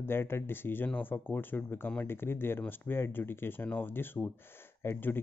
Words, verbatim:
that a decision of a court should become a decree, there must be adjudication of the suit. Adjudication